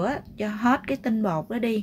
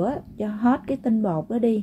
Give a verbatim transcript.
cho hết cái tinh bột đó đi.